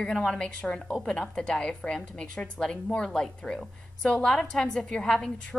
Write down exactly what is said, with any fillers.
You're going to want to make sure and open up the diaphragm to make sure it's letting more light through. So a lot of times if you're having trouble